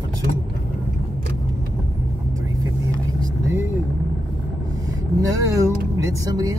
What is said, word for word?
For two. three fifty a piece. No. No. Let somebody else.